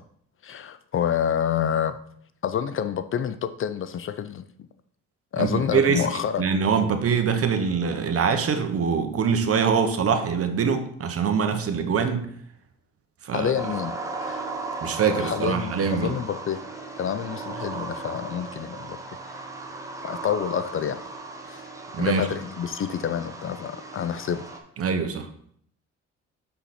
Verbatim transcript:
وأظن كان مبابي من توب عشرة، بس مش فاكر. أظن مبابي ريسكي مؤخرا. لان هو مبابي داخل ال- العاشر، وكل شويه هو وصلاح يبدلوا عشان هما نفس الاجوان. فمش حاليا مين؟ فاكر الصراحه حاليا حاليا أظن مين. مبابي كان عامل موسم حلو ده، فممكن يبقى مبابي. أطول أكتر يعني. ريال ماشي. مدريد بالسيتي كمان وبتاع، فهنحسبه. ايوه صح.